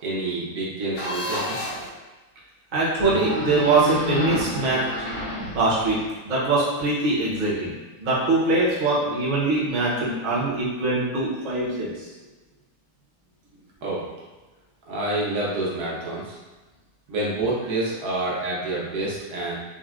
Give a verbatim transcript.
Any big games recently? Actually, there was a tennis match last week that was pretty exciting. The two players were evenly matched and it went to five sets. Oh, I love those marathons when both players are at their best and